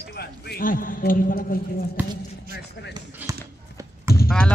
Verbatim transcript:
Ay, sorry pala po yung